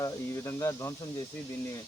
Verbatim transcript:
ఈ విధంగా ధ్వంసం చేసి దీన్ని